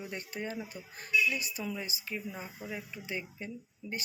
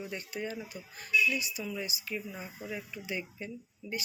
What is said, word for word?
দেখতে জানো তো প্লিজ তোমরা স্কিপ না করে একটু দেখবেন।